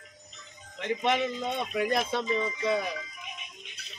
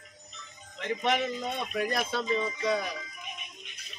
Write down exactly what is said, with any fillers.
పరిపాలనలో ప్రజాస్వామ్యం యొక్క